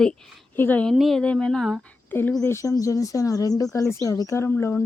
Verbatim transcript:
ఇక ఎన్ని ఏదేమైనా తెలుగుదేశం జనసేన రెండు కలిసి అధికారంలో